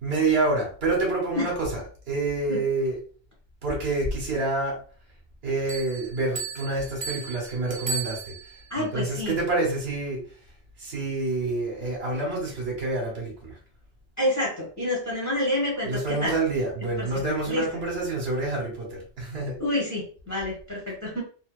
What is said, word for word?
Media hora. Pero te propongo una cosa. Eh, porque quisiera eh, ver una de estas películas que me recomendaste. Ay, Entonces, pues sí. ¿qué te parece si, si eh, hablamos después de que vea la película? Exacto. Y nos ponemos al día y me cuentas qué tal. Nos ponemos al día. Bueno, nos demos una conversación sobre Harry Potter. Uy, sí. Vale, perfecto.